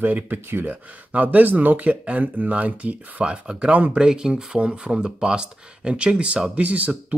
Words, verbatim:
very peculiar. Now there's the Nokia N ninety-five, a groundbreaking phone from the past, and check this out. This is a two